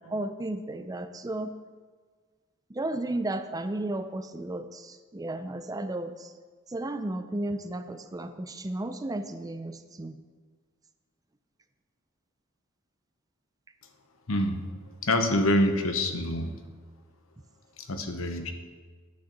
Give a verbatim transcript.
or things like that. So just doing that can really help us a lot, yeah, as adults. So that's my opinion to that particular question. I also like to hear yours too. Hmm. That's a very interesting one. That's a very interesting.